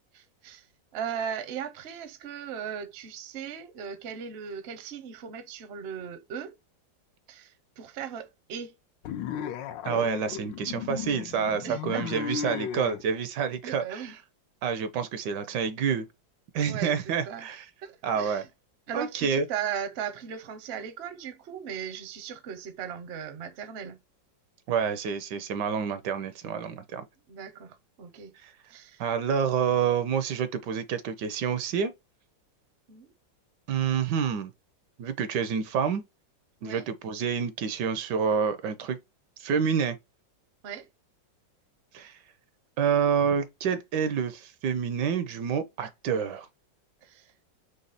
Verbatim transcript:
Euh, et après, est-ce que euh, tu sais euh, quel est le quel signe il faut mettre sur le E pour faire euh, et? Ah ouais, là c'est une question facile. Ça, ça quand même, j'ai vu ça à l'école. J'ai vu ça à Eh l'école. ben oui, Ah, je pense que c'est l'accent aigu. ouais, c'est ça. Ah ouais. Alors tu dis que Ok. t'as, t'as appris le français à l'école du coup, mais je suis sûre que c'est ta langue euh, maternelle. Ouais, c'est, c'est, c'est ma langue maternelle. C'est ma langue maternelle. D'accord, ok. Alors, euh, moi aussi, je vais te poser quelques questions aussi. Mhm. Mhm. Vu que tu es une femme, je vais te Ouais, poser une question sur euh, un truc féminin. ouais. Euh, quel est le féminin du mot acteur?